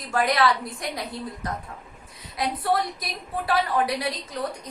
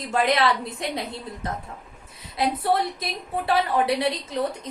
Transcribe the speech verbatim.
बड़े आदमी से नहीं मिलता था। And so king put on ordinary clothes